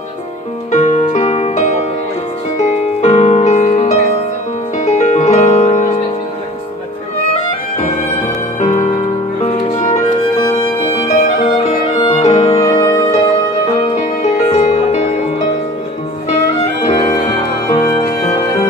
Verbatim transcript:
(no speech)